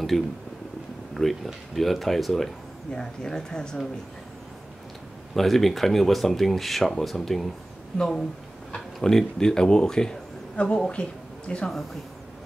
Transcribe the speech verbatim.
Until red, the other thigh also, right? Yeah, the other thigh also red. Now, has it been climbing over something sharp or something? No. Only this elbow okay? Elbow okay. This one okay.